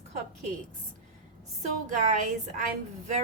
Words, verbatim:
cupcakes. So guys, I'm very